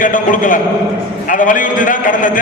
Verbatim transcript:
கொடுக்கலாம். அதை வலியுறுத்தி தான் கடந்த